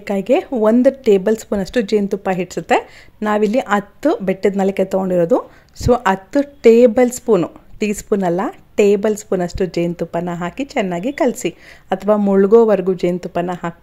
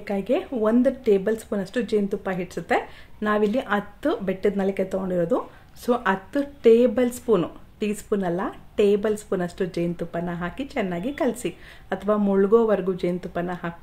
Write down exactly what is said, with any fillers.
ಕಾಯಿಗೆ ಒಂದು table spoon ಅಷ್ಟು ಜೇನುತುಪ್ಪ ಹಿಡಿಸುತ್ತೆ. ನಾವಿಲ್ಲಿ ಹತ್ತು ಬೆಟ್ಟದ ನಲಿಕೆ ತೊಗೊಂಡಿರೋದು. ಸೊ ಹತ್ತು ಟೇಬಲ್ ಸ್ಪೂನು, ಟೀ ಸ್ಪೂನ್ ಅಲ್ಲ, ಟೇಬಲ್ ಸ್ಪೂನ್ ಅಷ್ಟು ಜೇನುತುಪ್ಪನ ಹಾಕಿ ಚೆನ್ನಾಗಿ ಕಲಸಿ, ಅಥವಾ ಮುಳುಗೋವರೆಗೂ ಜೇನುತುಪ್ಪನ ಹಾಕಿ